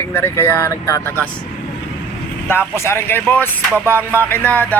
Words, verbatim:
na rin kaya nagtatagas. Tapos aring kay boss, babang makina.